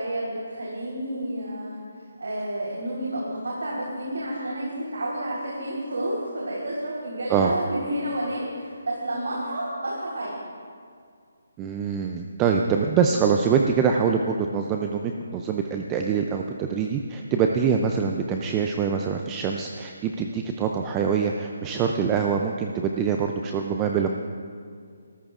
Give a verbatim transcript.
بتخلّيني آآ نومي يبقى متقطّع، بس يمكن عشان أنا جسمي اتعوّد على الكافيين خلاص، فبقيت أشرب فنجان آه. قهوة من هنا وأنام، بس لمّا أصحى باصحى فايقة. إمم، طيب تمام، بس خلاص يبقى أنتِ كده حاولي برضه تنظّمي نومِك وتنظّمي تقل تقللي القهوة بالتدريجي، تبدّليها مثلًا بتمشية شوية مثلًا في الشمس، دي بتدّيكِ طاقة وحيوية، مش شرط القهوة، ممكن تبدّليها برضه بشرب ماء بليمون.